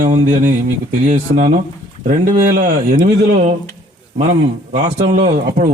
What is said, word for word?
ఉంది అని మీకు తెలియజేస్తున్నాను. రెండు వేల ఎనిమిదిలో మనం రాష్ట్రంలో అప్పుడు